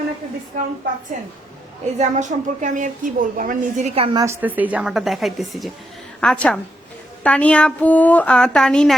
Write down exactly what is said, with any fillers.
একটা ডিসকাউন্ট পাচ্ছেন। এই জামা সম্পর্কে আমি আর কি বলবো, আমার নিজেরই কান্না আসতেছে এই জামাটা দেখাইতেছি যে। আচ্ছা তানিয়া আপু, তানি